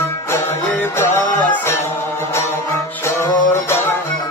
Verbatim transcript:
(no speech)